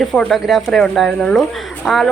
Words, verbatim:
ഫോട്ടോഗ്രാഫറെ ഉണ്ടായിരുന്നുള്ളൂ. ആ